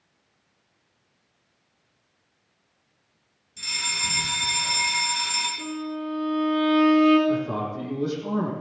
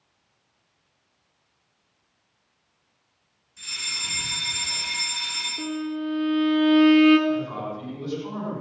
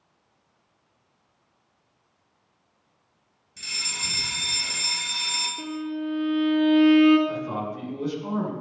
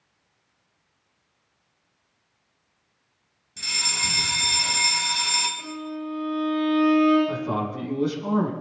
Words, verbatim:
I thought the English Army.